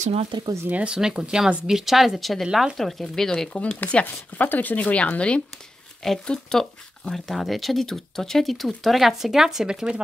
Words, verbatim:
sono altre cosine. Adesso noi continuiamo a sbirciare se c'è dell'altro, perché vedo che comunque sia, col fatto che ci sono i coriandoli, è tutto, guardate, c'è di tutto, c'è di tutto. Ragazze, grazie perché avete fatto